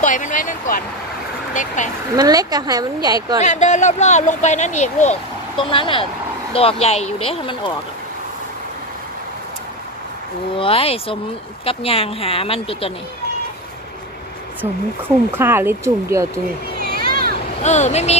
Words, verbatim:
ปล่อยมันไว้นั่นก่อนเล็กไปมันเล็กกับให้มันใหญ่ก่อนเดินรอบๆลงไปนั่นอีกลูกตรงนั้นอ่ะดอกใหญ่อยู่เด้ให้มันออกโอ้ยสมกับยางหามันจุดตัวนี้สมคุ้มค่าเลยจุ่มเดียวจุ่มเออไม่มี